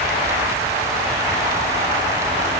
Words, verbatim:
(no speech)